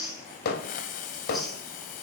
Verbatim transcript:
(no speech)